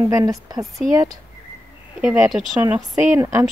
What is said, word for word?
Wenn das passiert, ihr werdet schon noch sehen, am